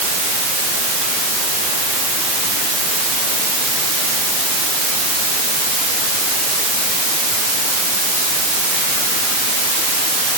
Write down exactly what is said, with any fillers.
(no speech)